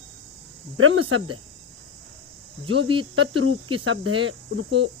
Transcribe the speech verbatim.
ब्रह्म शब्द जो भी तत्व रूप के शब्द है उनको